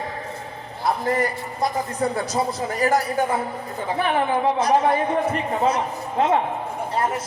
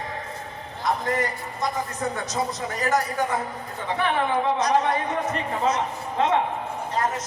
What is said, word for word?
আপনি পাতা দিচ্ছেন দেন, সমস্যা নেই। এটা এটা রাখেন, এটা না না না বাবা, বাবা এগুলো ঠিক না বাবা, বাবা